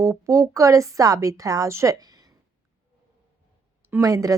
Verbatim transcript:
પોકળ સાબિત થયા છે. મહેન્દ્ર